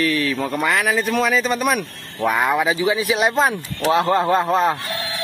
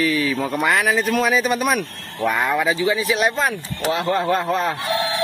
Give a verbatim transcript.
Mau kemana nih semua nih teman-teman? Wow, ada juga nih si Levan. Wah, wah, wah, wah.